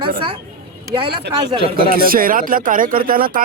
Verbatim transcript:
यायला त्रास झाला. शहरातल्या कार्यकर्त्यांना